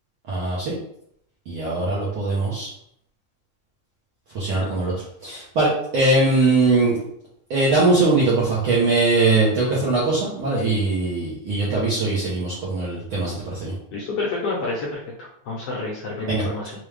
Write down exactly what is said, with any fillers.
Ah, sí. Y ahora lo podemos fusionar con el otro. Vale. Eh, eh, dame un segundito, porfa, que me tengo que hacer una cosa, ¿vale? Y, y yo te aviso y seguimos con el tema, si te parece bien. Listo, perfecto, me parece perfecto. Vamos a revisar bien la Venga, información.